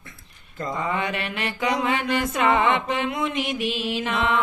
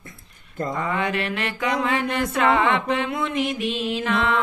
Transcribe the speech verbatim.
कारण कमन श्राप मुनि दीना।